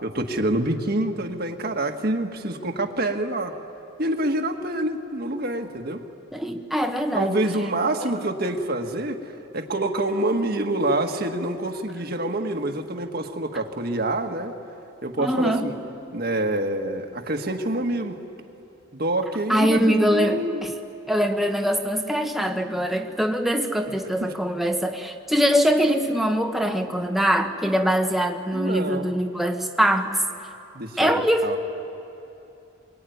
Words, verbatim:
Eu tô tirando o biquíni, então ele vai encarar que eu preciso colocar a pele lá. E ele vai girar a pele no lugar, entendeu? Sim, é verdade. Talvez o máximo que eu tenho que fazer é colocar um mamilo lá, se ele não conseguir gerar o mamilo. Mas eu também posso colocar por I A, né? Eu posso uhum. falar assim, né? Acrescente um mamilo. Doc. Ai, amigo, eu lembro, eu lembrei um negócio tão escrachado agora, todo desse contexto dessa conversa. Tu já assistiu aquele filme Amor para Recordar? Que ele é baseado no não. livro do Nicholas Sparks? Deixa é um livro...